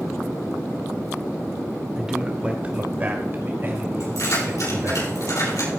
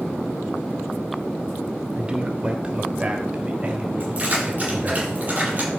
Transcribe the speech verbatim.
I do not like to look back to the end. It's that